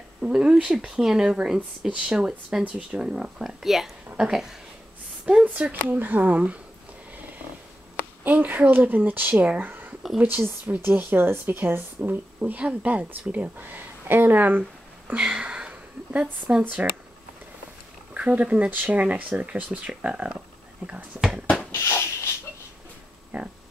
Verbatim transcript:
we should pan over and show what Spencer's doing real quick. Yeah. Okay. Spencer came home and curled up in the chair, which is ridiculous because we, we have beds, we do. And, um, that's Spencer. Curled up in the chair next to the Christmas tree. Uh-oh. I think Austin's gonna... Yeah.